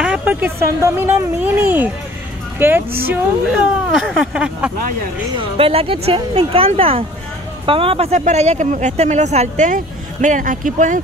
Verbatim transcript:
Ah, porque son dominos mini. ¡Qué chulo! ¿Verdad que chévere? Me encanta. Vamos a pasar para allá, que este me lo salté. Miren, aquí pueden